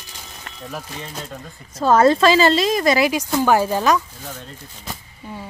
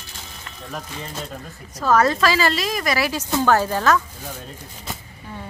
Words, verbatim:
ಎಲ್ಲ three hundred ಅಂದ್ರೆ six. So ಅಲ್ಫೈನಲ್ಲಿ varieties ತುಂಬಾ ಇದೆ ಅಲ್ಲ? ಎಲ್ಲ ವೆರೈಟೀಸ್ ಇದೆ.